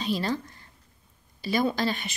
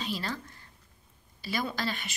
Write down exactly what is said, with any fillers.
هنا لو أنا حشوف